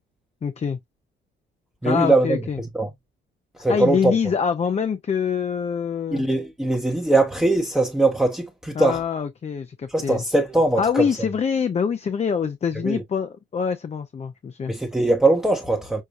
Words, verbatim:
Ok. Mais oui, Ah, là, ok, là, il est ok. président. Ça fait Ah, pas il longtemps, élise quoi. avant même que... Il les, il les élise et après, ça se met en pratique plus tard. Ah, ok, j'ai Je crois que c'était en capté. septembre, un Ah truc comme oui, ça. c'est vrai, bah oui, c'est vrai, aux Mais États-Unis, oui. pas- ouais, c'est bon, c'est bon, je me Mais souviens. c'était il y a pas longtemps, je crois, Trump.